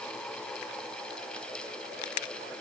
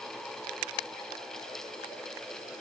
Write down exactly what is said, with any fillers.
(no speech)